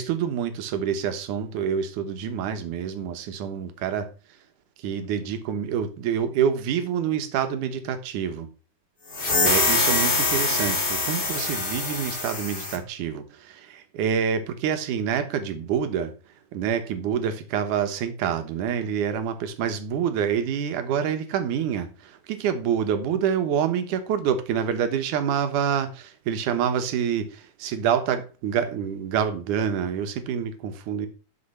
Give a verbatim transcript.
estudo muito sobre esse assunto, eu estudo demais mesmo, assim, sou um cara que dedico, eu, eu, eu vivo no estado meditativo. É, isso é muito interessante. Como que você vive no estado meditativo? É, porque assim, na época de Buda, né, que Buda ficava sentado, né? Ele era uma pessoa, mas Buda, ele agora ele caminha. O que que é Buda? Buda é o homem que acordou, porque na verdade ele chamava, ele chamava-se Siddhartha Ga- Gaudana. Eu sempre me confundo.